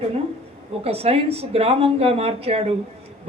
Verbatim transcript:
ఒక సైన్స్ గ్రామంగా మార్చాడు.